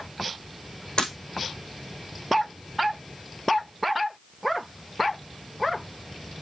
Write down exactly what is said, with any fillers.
(no speech)